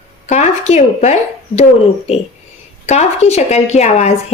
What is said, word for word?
काफ के ऊपर दो नुक्ते। काफ की शक्ल की आवाज़ है